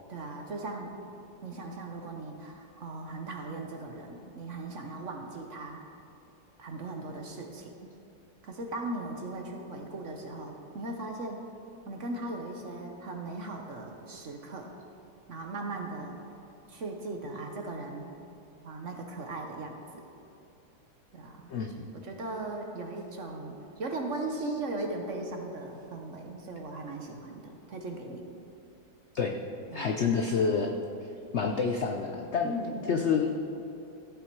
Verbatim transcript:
对啊，就像你想象，如果你哦很讨厌这个人，你很想要忘记他很多很多的事情，可是当你有机会去回顾的时候，你会发现你跟他有一些很美好的时刻，然后慢慢的去记得啊这个人啊那个可爱的样子，对啊，嗯，我觉得有一种有点温馨又有一点悲伤的氛围，所以我还蛮喜欢的，推荐给你。对，还真的是蛮悲伤的，但就是